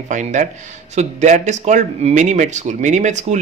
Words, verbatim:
find that. So that is called Minimed School. Minimed School